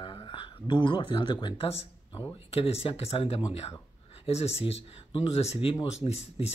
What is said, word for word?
duro, al final de cuentas, ¿no? Y que decían que estaba endemoniado. Es decir, no nos decidimos ni, ni